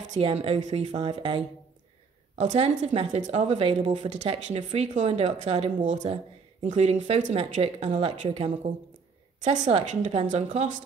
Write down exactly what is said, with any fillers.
F T M zero three five A. Alternative methods are available for detection of free chlorine dioxide in water, including photometric and electrochemical. Test selection depends on cost,